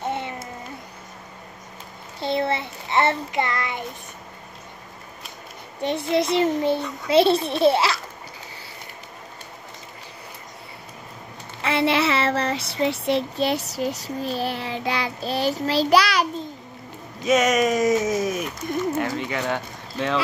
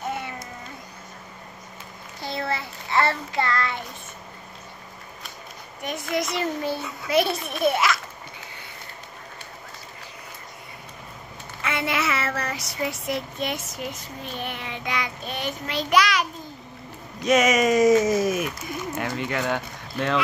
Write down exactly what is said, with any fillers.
And hey, what's up, guys? This is me, crazy. And I have a special guest with me, and that is my daddy. Yay! And we got a mail.